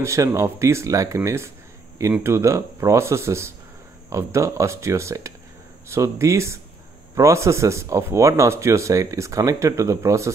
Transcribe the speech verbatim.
extension of these lacunae into the processes of the osteocyte. So these processes of one osteocyte is connected to the process